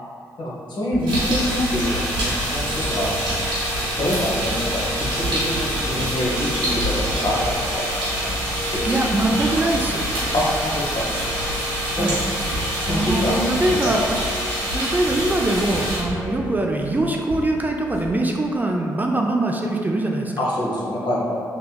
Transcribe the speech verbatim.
对吧？所以你这个区别它是啊，头脑的那个这个就是一些一些的大的。いや、全くないです。あ、そうですか。例えば、例えば今でもあのよくある異業種交流会とかで名刺交換バンバンバンバンしてる人いるじゃないですか。あ、そうですね。はい。